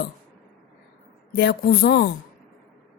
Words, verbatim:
They are cousin.